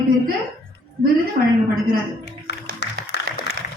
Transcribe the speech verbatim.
விருது வழங்கப்படுகிறது.